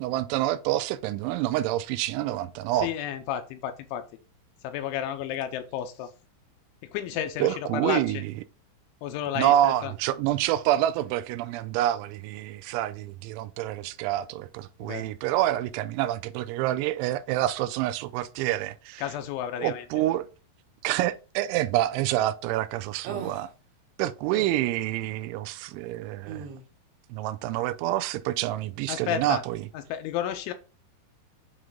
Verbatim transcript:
novantanove posti e prendono il nome da Officina Sì, novantanove. eh, infatti, infatti, infatti. Sapevo che erano collegati al posto. E quindi sei, sei Per riuscito a parlarci? cui O solo l'hai no, non stretto? ci ho non ci ho parlato perché non mi andava di, di, sai, di, di rompere le scatole, per Ok. cui, però era lì camminava anche perché quella lì è, è la situazione del suo quartiere. Casa sua praticamente. Oppure, e, e bah, esatto, era a casa Oh. sua. Per cui off- eh, Mm. novantanove posti, poi c'erano i Bisca di Aspetta, Napoli. aspetta, riconosci la...